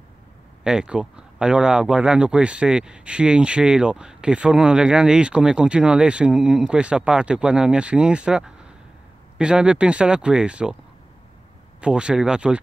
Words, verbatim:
Ecco, allora guardando queste scie in cielo che formano del grande X come continuano adesso in, in questa parte qua nella mia sinistra, bisognerebbe pensare a questo. Forse è arrivato il